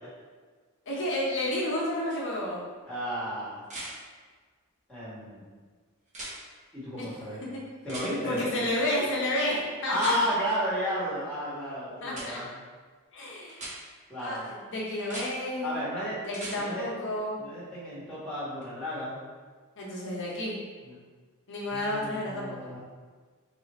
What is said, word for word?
Es que le di mucho no me equivoco. Ah. Eh, ¿Y tú cómo sabes? ¿Te lo viste? Porque se le ve, se le ve. Ah, claro, ya. Ah, claro. Claro. De que no es. A ver, no es. Le quita un poco. No es de que en topa alguna larga. Entonces de aquí. Ninguna de las tres era tampoco.